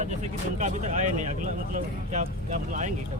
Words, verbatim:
जैसे कि उनका अभी तक आए नहीं, अगला मतलब क्या क्या मतलब आएंगे कब?